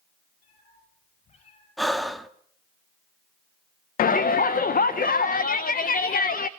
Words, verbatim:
(no speech)